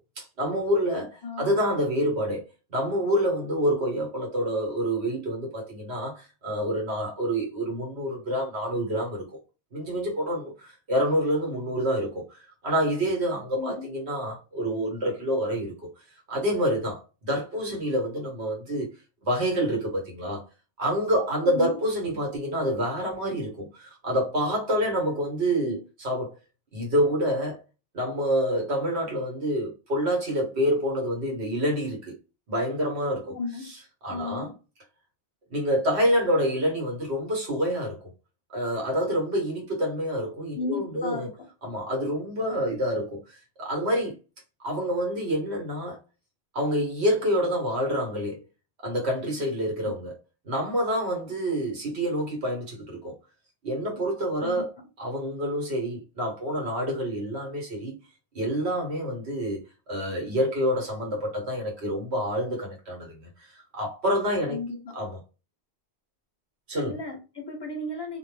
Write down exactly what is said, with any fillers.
நம்ம ஊர்ல அதுதான் அந்த வேறுபாடே. நம்ம ஊர்ல வந்து ஒரு கொய்யா பழத்தோட ஒரு வெயிட் வந்து பார்த்தீங்கன்னா, அ ஒரு நா ஒரு ஒரு முந்நூறு கிராம், நானூறு கிராம் இருக்கும். மிஞ்சி மிஞ்சி போனா இருநூறிலிருந்து முந்நூறு தான் இருக்கும். ஆனா இதே இது அங்க ம். பார்த்தீங்கன்னா, ஒரு ஒன்றரை கிலோ வரை இருக்கும். அதே மாரி தான் தர்பூசணியில வந்து நம்ம வந்து வகைகள் இருக்கு பார்த்தீங்களா? அங்க அந்த ம்ஹ்ம். தர்பூசணி பார்த்தீங்கன்னா, அது வேற மாரி இருக்கும். அத பார்த்தாலே நமக்கு வந்து சாப்பிட இத விட நம்ம தமிழ்நாட்ல வந்து பொள்ளாச்சியில பேர் போனது வந்து இந்த இளநீருக்கு. பயங்கரமா இருக்கும். ஆமா. ஆனா, ஆமா. நீங்க தாய்லாந்தோட இளநீ வந்து ரொம்ப சுவையா இருக்கும். அ அதாவது ரொம்ப இனிப்பு தன்மையா இருக்கும். இன்னொன்னு இனிப்பா இருக்கும். ஆமா. அது ரொம்ப இதா இருக்கும். அது மாரி அவங்க வந்து என்னன்னா, அவங்க இயற்கையோட தான் வாழ்றாங்களே! அந்த கண்ட்ரி சைட்ல இருக்கிறவங்க. நம்ம தான் வந்து சிட்டிய நோக்கி பயணிச்சுக்கிட்டு இருக்கோம். என்ன பொறுத்தவர கண்டிப்பா. அவங்களும் சரி, நான் போன நாடுகள் எல்லாமே சரி, எல்லாமே வந்து அ இயற்கையோட சம்மந்தப்பட்டது தான் எனக்கு ரொம்ப ஆழ்ந்து கனெக்ட் ஆனதுங்க. அப்புறம் தான் எனக்கு கண்டிப்பா. ஆமா. சொல்லுங்க. இல்ல இப்ப இப்படி நீங்கலாம்